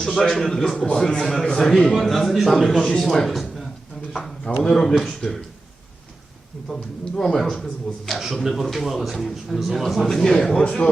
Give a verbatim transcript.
Що далі не друкувати? Сергій, там їх шість метрів, а вони роблять чотири. Два метри. Щоб не паркувалися, щоб не залазили.